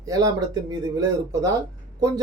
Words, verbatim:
ஏழாம் இடத்தின் மீது விலை இருப்பதால் கொஞ்சம்